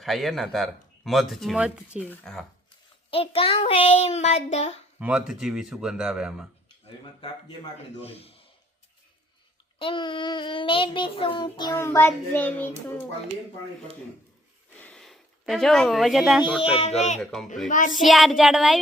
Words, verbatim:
ખાઈએ ને તાર મધ જેવી મધ જેવી હા એ કામ હે મધ મધ જેવી સુગંધ આવે આમાં હવે કાપ જે માકડી દોરી એમ મે બી સુંગતી હું મધ જેવી તો જો વજતા શિયાર જાડવા